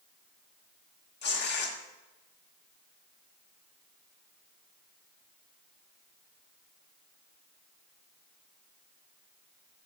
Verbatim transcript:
(no speech)